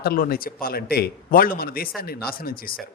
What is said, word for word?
మాటల్లోనే చెప్పాలంటే వాళ్ళు మన దేశాన్ని నాశనం చేశారు.